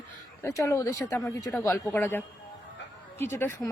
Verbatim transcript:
তো চলো ওদের সাথে আমার কিছুটা গল্প করা যাক, কিছুটা সময়